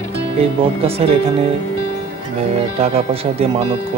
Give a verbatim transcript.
এই বট গাছের এখানে টাকা পয়সা দিয়ে মানত